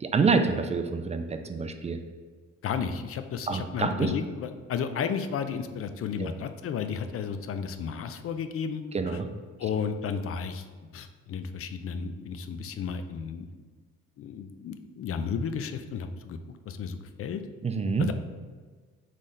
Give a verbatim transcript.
die Anleitung dafür gefunden für dein Pad zum Beispiel? Gar nicht. Ich habe das ich habe Ah, mal gar nicht? überlegt, wa also, eigentlich war die Inspiration die Ja. Matratze, weil die hat ja sozusagen das Maß vorgegeben. Genau. Und dann war ich in den verschiedenen bin ich so 'n bisschen mal in, hm, ja, Möbelgeschäften und habe so geguckt, was mir so gefällt. Also Mhm.